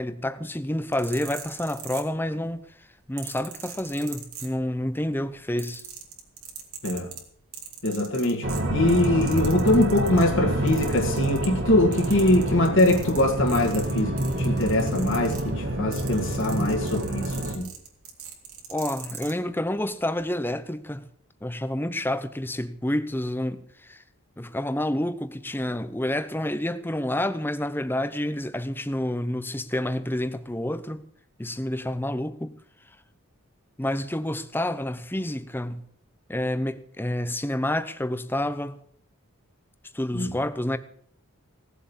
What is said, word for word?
Ele tá conseguindo fazer, vai passar na prova, mas não, não sabe o que tá fazendo, não, não entendeu o que fez. É, exatamente. E, e voltando um pouco mais para física, assim, o que que tu, o que, que que matéria que tu gosta mais da física, que te interessa mais, que te faz pensar mais sobre isso, assim? Ó, eu lembro que eu não gostava de elétrica, eu achava muito chato aqueles circuitos, eu, eu ficava maluco que tinha, o elétron ele ia por um lado, mas na verdade eles, a gente no, no sistema representa para o outro, isso me deixava maluco. Mas o que eu gostava na física é, me- é cinemática, eu gostava, estudo dos corpos, né?